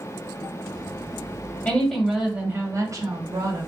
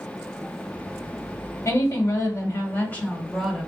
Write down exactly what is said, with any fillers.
Anything rather than have that child brought up